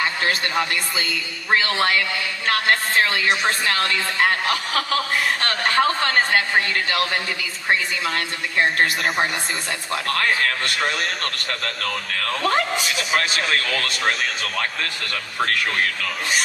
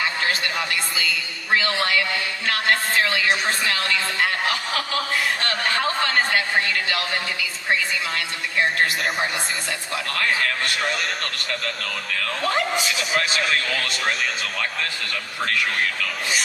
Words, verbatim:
actors that obviously real life, not necessarily your personalities at all. Um, how fun is that for you to delve into these crazy minds of the characters that are part of the Suicide Squad? I am Australian. I'll just have that known now. What? It's basically all Australians are like this, as I'm pretty sure you know.